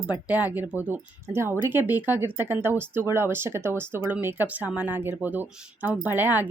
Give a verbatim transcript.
ಬಟ್ಟೆ ಆಗಿರ್ಬೋದು, ಅಂದರೆ ಅವರಿಗೆ ಬೇಕಾಗಿರ್ತಕ್ಕಂಥ ವಸ್ತುಗಳು, ಅವಶ್ಯಕತೆ ವಸ್ತುಗಳು, ಮೇಕಪ್ ಸಾಮಾನು ಆಗಿರ್ಬೋದು, ಬಳೆ ಆಗಿ